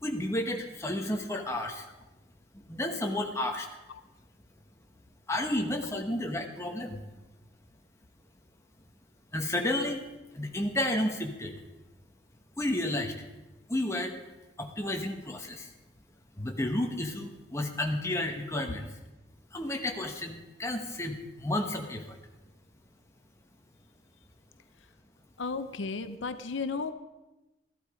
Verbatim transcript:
We debated solutions for hours. Then someone asked, are you even solving the right problem? And suddenly, the entire room shifted. We realized we were optimizing process, but the root issue was unclear requirements. A meta question can save months of effort. Okay, but you know,